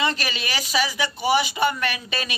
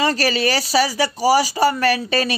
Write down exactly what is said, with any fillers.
के लिए सच the cost of maintaining